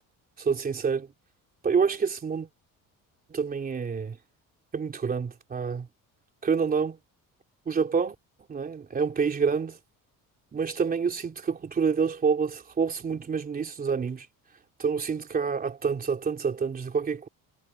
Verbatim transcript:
Sou sincero. Pá, eu acho que esse mundo também é, é muito grande. Há, querendo ou não, o Japão, não é? É um país grande, mas também eu sinto que a cultura deles revolve-se revolve-se muito mesmo nisso, nos animes. Então eu sinto que há, há tantos, há tantos, há tantos de qualquer coisa.